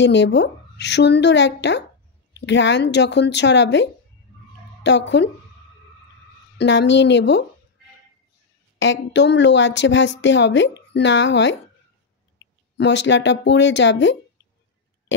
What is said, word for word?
নেব। সুন্দর একটা ঘ্রাণ যখন ছড়াবে তখন নামিয়ে নেব। একদম লো আঁচে ভাজতে হবে, না হয় মশলাটা পুড়ে যাবে।